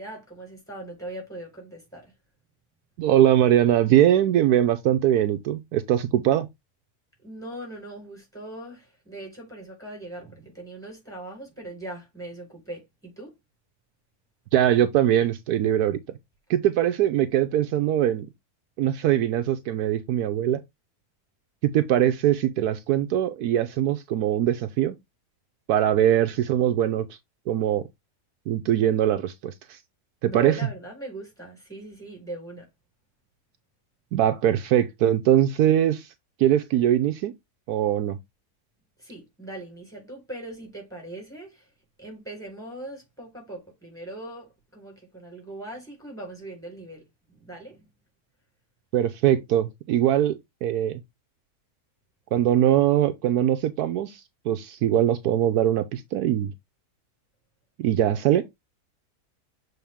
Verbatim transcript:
¿Cómo has estado? No te había podido contestar. Hola Mariana, bien, bien, bien, bastante bien. ¿Y tú? ¿Estás ocupada? No, no, no, justo, de hecho por eso acabo de llegar, porque tenía unos trabajos, pero ya me desocupé. ¿Y tú? Ya, yo también estoy libre ahorita. ¿Qué te parece? Me quedé pensando en unas adivinanzas que me dijo mi abuela. ¿Qué te parece si te las cuento y hacemos como un desafío para ver si somos buenos como intuyendo las respuestas? ¿Te No, la parece? verdad me gusta, sí, sí, sí, de una. Va, perfecto. Entonces, ¿quieres que yo inicie o no? Sí, dale, inicia tú, pero si te parece, empecemos poco a poco. Primero como que con algo básico y vamos subiendo el nivel. Dale. Perfecto. Igual, eh, cuando no, cuando no sepamos, pues igual nos podemos dar una pista y, y ya sale.